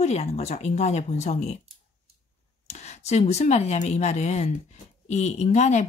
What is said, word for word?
이라는 거죠. 인간의 본성이. 즉 무슨 말이냐면 이 말은 이 인간의